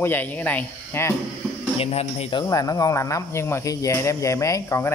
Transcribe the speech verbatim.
có dày như cái này ha. Nhìn hình thì tưởng là nó ngon lành lắm nhưng mà khi về đem về mấy còn cái